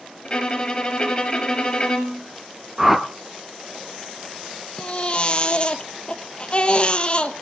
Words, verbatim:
(no speech)